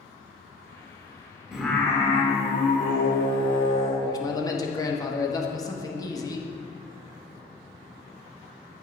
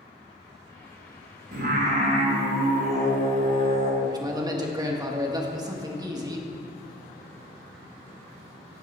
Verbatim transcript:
To my lamented grandfather, I left but something easy.